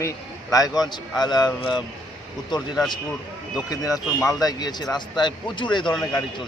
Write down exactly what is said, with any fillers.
আমি রায়গঞ্জ উত্তর দিনাজপুর দক্ষিণ দিনাজপুর মালদায় গিয়েছি, রাস্তায় প্রচুর এই ধরনের গাড়ি চলছে।